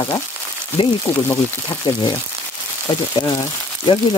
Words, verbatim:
냉이국을 먹을 수 작정해요. 어제, 어, 여기는